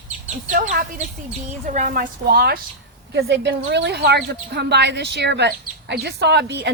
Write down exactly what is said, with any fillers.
I'm so happy to see bees around my squash because they've been really hard to come by this year, but I just saw a bee.